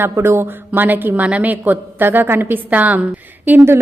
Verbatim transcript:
అప్పుడు మనకి మనమే కొత్తగా కనిపిస్తాం. ఇందులో